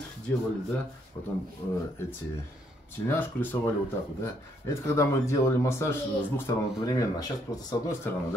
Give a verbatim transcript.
делали, да, потом э, эти тельняшку рисовали вот так вот, да. Это когда мы делали массаж с двух сторон одновременно, а сейчас просто с одной стороны, да.